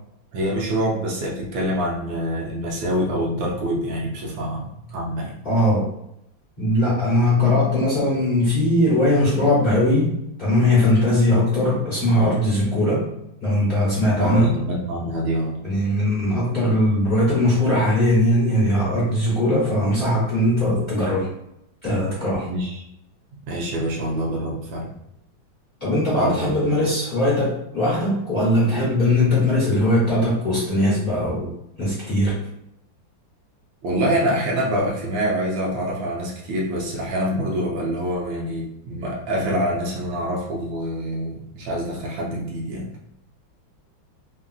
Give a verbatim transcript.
هي مش رعب، بس هي بتتكلم عن آه، المساوئ او الدارك ويب يعني بصفة عامة يعني. اه، لا انا قرأت مثلا في رواية مش رعب قوي، تمام، هي فانتازيا اكتر، اسمها ارض زيكولا، لو انت سمعت اه عنها. سمعت عنها دي اه. يعني من اكتر الروايات المشهورة حاليا يعني هي ارض زيكولا، فانصحك ان انت تجربها، ت- تقرأها. ماشي. ماشي يا باشا، والله جربها فعلا. طب انت بقى بتحب آه. تمارس هوايتك لوحدك، ولا بتحب ان انت تمارس الهواية بتاعتك وسط ناس بقى وناس كتير؟ والله انا احيانا ببقى اجتماعي وعايز اتعرف على ناس كتير، بس احيانا برضو ببقى اللي هو يعني م- قافل على الناس اللي انا اعرفهم ومش عايز ادخل حد جديد يعني.